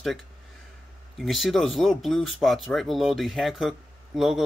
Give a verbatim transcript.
You can see those little blue spots right below the Hankook logo.